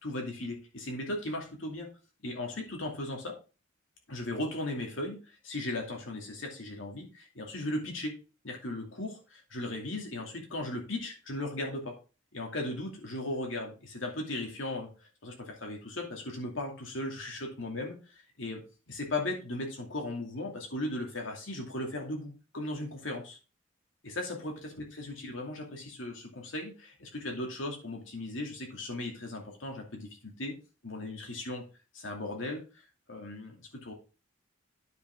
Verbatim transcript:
tout va défiler et c'est une méthode qui marche plutôt bien et ensuite, tout en faisant ça, je vais retourner mes feuilles, si j'ai l'attention nécessaire, si j'ai l'envie et ensuite je vais le pitcher. C'est-à-dire que le cours, je le révise et ensuite, quand je le pitch, je ne le regarde pas. Et en cas de doute, je re-regarde. Et c'est un peu terrifiant, c'est pour ça que je préfère travailler tout seul, parce que je me parle tout seul, je chuchote moi-même. Et, et c'est pas bête de mettre son corps en mouvement, parce qu'au lieu de le faire assis, je pourrais le faire debout, comme dans une conférence. Et ça, ça pourrait peut-être être très utile. Vraiment, j'apprécie ce, ce conseil. Est-ce que tu as d'autres choses pour m'optimiser? Je sais que le sommeil est très important, j'ai un peu de difficulté. Bon, la nutrition, c'est un bordel. Euh, est-ce que tu